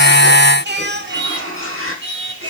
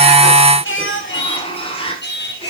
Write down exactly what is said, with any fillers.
(no speech)